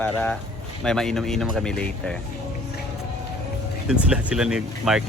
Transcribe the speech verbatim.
para may mainom-inom kami later. Dun sila sila ni Mark.